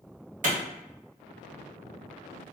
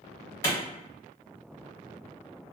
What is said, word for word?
(no speech)